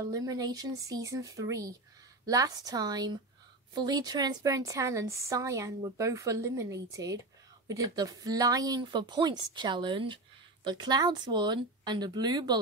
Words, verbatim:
Elimination Season three. Last time, Fully Transparent Tan and Cyan were both eliminated. We did the Flying for Points challenge. The Clouds won, and the Blue Bullet